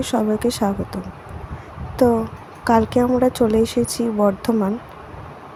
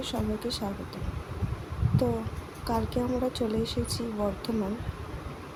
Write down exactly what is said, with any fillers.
সবাইকে স্বাগত। তো কালকে আমরা চলে এসেছি বর্ধমান।